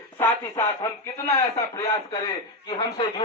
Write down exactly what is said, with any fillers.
साथ ही साथ हम कितना ऐसा प्रयास करें कि हमसे